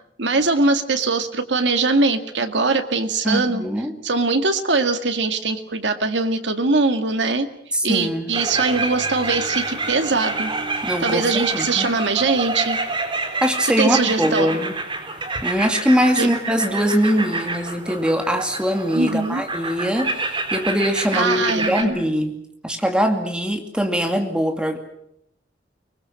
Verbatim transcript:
mais algumas pessoas para o planejamento, porque agora, pensando, uhum. são muitas coisas que a gente tem que cuidar para reunir todo mundo, né? Sim. E, e só em duas talvez fique pesado. Não, talvez a gente precise chamar mais gente. Acho que seria uma sugestão. Boa. Eu acho que mais uma das duas meninas, entendeu? A sua amiga uhum. Maria, e eu poderia chamar a minha amiga Gabi. Acho que a Gabi também ela é boa para